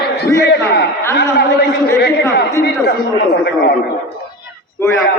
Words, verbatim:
ধুয়ে খান, রান্না করে কিছু রেখে খান, তিনটা সুন্নত করতে পারবেন।